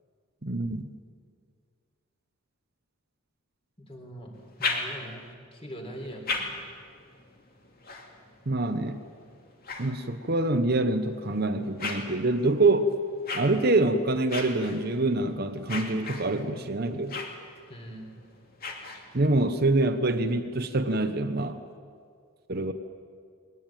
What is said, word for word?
嗯，と、まあね、給料大事やから。まあね。まあ、そこはでもリアルなとこ考えなきゃいけないけど、でどこ、ある程度のお金があれば十分なのかなって感じるとこあるかもしれないけど。うん、でも、それでやっぱりリミットしたくなるじゃん、まあ。それは。